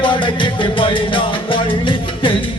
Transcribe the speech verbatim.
പടകിട്ട് പൈന പള്ളി